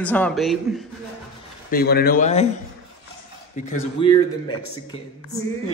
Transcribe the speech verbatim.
Huh, babe? Yeah. But you want to know why? Because we're the Mexicans. We're